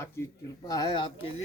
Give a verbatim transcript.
आपकी कृपा है आपके लिए।